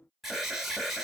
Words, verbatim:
(no speech)